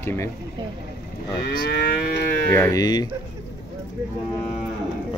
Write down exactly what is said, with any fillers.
Aqui mesmo? É. E aí...